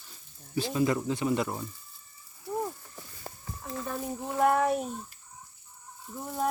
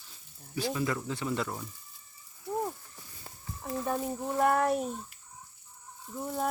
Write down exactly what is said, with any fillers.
Dami. Sa Mandaro, sa Mandaroon. Oh, ang daming gulay. Gulay.